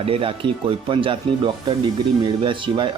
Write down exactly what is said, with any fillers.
આડે રાખી કોઈપણ જાતની ડૉક્ટર ડિગ્રી મેળવ્યા સિવાય